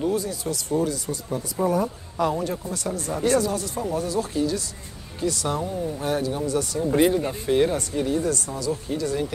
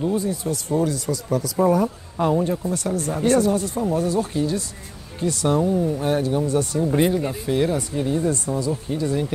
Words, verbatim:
Produzem suas flores e suas plantas para lá, aonde é comercializado. E as nossas famosas orquídeas, que são, é, digamos assim, o brilho da feira, as queridas são as orquídeas. A gente